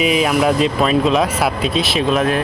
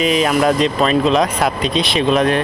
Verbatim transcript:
আমরা যে পয়েন্টগুলো সাত থেকে সেগুলা যে